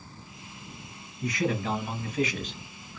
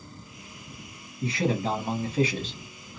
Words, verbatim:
You should have gone among the fishes.